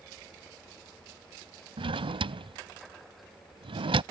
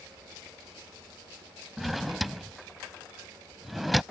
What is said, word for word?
(no speech)